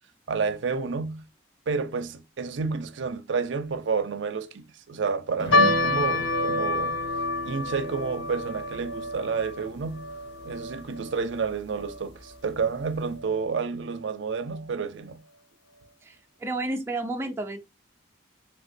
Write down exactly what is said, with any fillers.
a la F uno, pero pues esos circuitos que son de traición, por favor, no me los quites. O sea, para mí como, como hincha y como persona que le gusta la F uno, esos circuitos tradicionales no los toques. Toca de pronto al- los más modernos, pero ese no. Pero bueno, espera un momento,